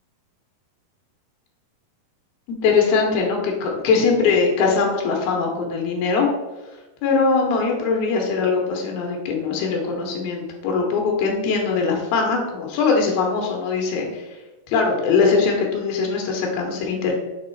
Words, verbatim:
Interesante, ¿no? Que, co- que siempre casamos la fama con el dinero, pero no, yo preferiría hacer algo apasionado y que no sin reconocimiento. Por lo poco que entiendo de la fama, como solo dice famoso, no dice, claro, la excepción que tú dices no está sacando ser